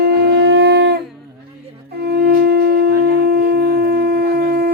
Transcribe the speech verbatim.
(no speech)